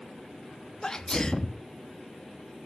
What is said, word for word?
What?